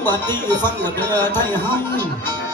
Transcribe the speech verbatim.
บัดนี้ฟังกันเด้อไทยเฮา